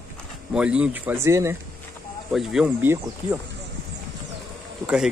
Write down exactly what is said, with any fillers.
molinho de fazer, né? Pode ver um bico aqui, ó. Tô carregando.